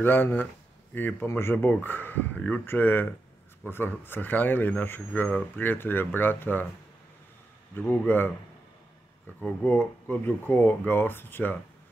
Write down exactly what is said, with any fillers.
Dan i pomože Bog. Juče smo sahranili našeg prijatelja, brata, druga, kako god ko ga osjeća,